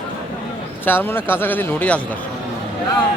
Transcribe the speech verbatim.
চার মনে কাছাকাছি লোডই আছে তার।